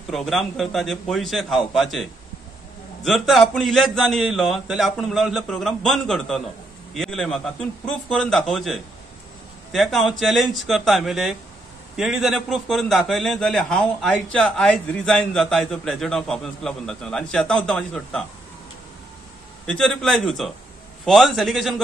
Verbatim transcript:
Programme करता जे पयशे खावपाचे, जर तर आपण इलेक्ट जावन येयलो जाल्यार आपण म्हणलो प्रोग्राम बंद करतलो. येयले म्हाका हातून प्रूफ करून दाखोवचे. तेका हांव चॅलेंज करता एमएलए, तेणी जर प्रूफ करून दाखयलें जाल्यार हांव आयच्या आयज रिजायन जाता as a president of offence club national आनी शेतां सुद्दां म्हाजी सोडटा. हेचेर रिप्लाय दिवचो. False allegation